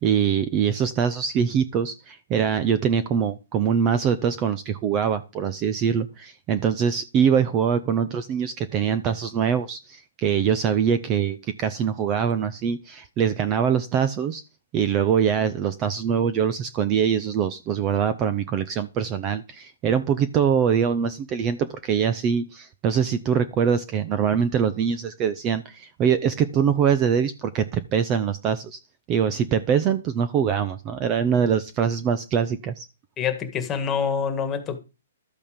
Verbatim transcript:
Y, y esos tazos viejitos, era, yo tenía como, como un mazo de tazos con los que jugaba, por así decirlo. Entonces iba y jugaba con otros niños que tenían tazos nuevos, que yo sabía que, que casi no jugaban o así. Les ganaba los tazos y luego ya los tazos nuevos yo los escondía y esos los, los guardaba para mi colección personal. Era un poquito, digamos, más inteligente porque ya sí, no sé si tú recuerdas que normalmente los niños es que decían, oye, es que tú no juegas de Davis porque te pesan los tazos. Digo, si te pesan, pues no jugamos, ¿no? Era una de las frases más clásicas. Fíjate que esa no, no me tocó.